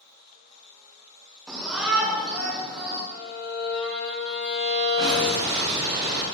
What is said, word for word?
(no speech)